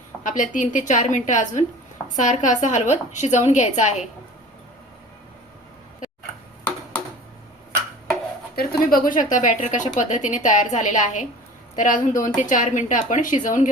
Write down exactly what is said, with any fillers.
आपल्याला तीन ते चार मिनिटं अजून सारखं असं हलवत शिजवून घ्यायचं आहे. तर तुम्ही बघू शकता बॅटर कशा पद्धतीने तयार झालेला आहे. तर अजून दोन ते चार मिनिटं आपण शिजवून घेऊ.